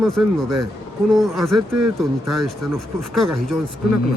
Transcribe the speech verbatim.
ませんので、このアセトートに対しての負荷が非常に少なくなる。